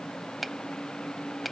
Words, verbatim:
(no speech)